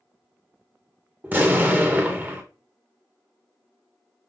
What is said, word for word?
(no speech)